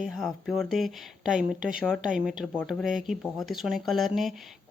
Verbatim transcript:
Half pure ਦੇ ਢਾਈ metre shirt ਢਾਈ ਮੀਟਰ ਬੋਟਮ रहेगी। बहुत ही सोहने कलर ने